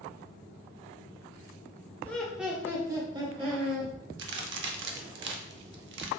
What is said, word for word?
(no speech)